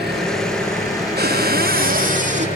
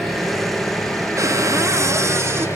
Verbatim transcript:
(no speech)